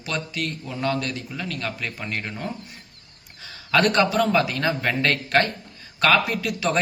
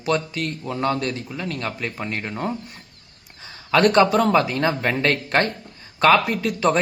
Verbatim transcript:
முப்பத்தி ஒன்றாம் தேதிக்குள்ளே நீங்கள் அப்ளை பண்ணிடணும். அதுக்கப்புறம் பார்த்தீங்கன்னா வெண்டைக்காய் காப்பீட்டு தொகை